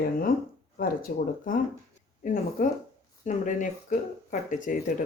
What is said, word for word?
ഒന്ന് വരച്ച് കൊടുക്കാം. ഇനി നമുക്ക് നമ്മുടെ നെക്ക് കട്ട് ചെയ്തിടാം.